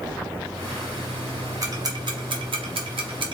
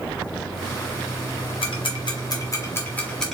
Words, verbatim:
(no speech)